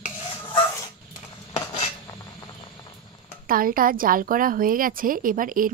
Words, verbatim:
তালটা জাল করা হয়ে গেছে। এবার এর